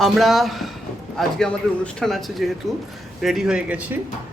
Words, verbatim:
আমরা আজকে আমাদের অনুষ্ঠান আছে যেহেতু রেডি হয়ে গেছি,